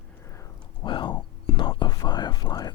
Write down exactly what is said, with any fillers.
Well, not a firefly